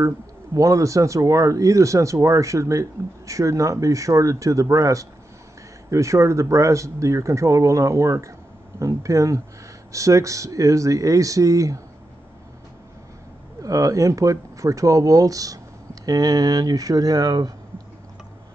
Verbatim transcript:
one of the sensor wires, either sensor wire should be, should not be shorted to the brass. If it's shorted to the brass, the, your controller will not work. And pin six is the A C uh, input for twelve volts, and you should have